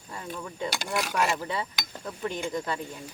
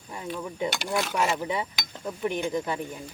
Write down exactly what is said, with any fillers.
விட்டு முதற்பாலை விட எப்படி இருக்குது கறி என்று